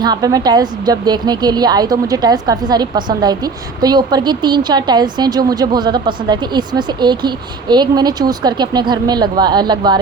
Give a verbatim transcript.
यहाँ पे मैं टाइल्स जब देखने के लिए आई तो मुझे टाइल्स काफ़ी सारी पसंद आई थी। तो ये ऊपर की तीन चार टाइल्स हैं जो मुझे बहुत ज़्यादा पसंद आई थी। इसमें से एक ही एक मैंने चूज़ करके अपने घर में लगवा लगवा